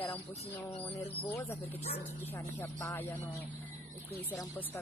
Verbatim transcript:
Era un pochino nervosa perché ci sono tutti i cani che abbaiano e quindi si era un po' spaventata.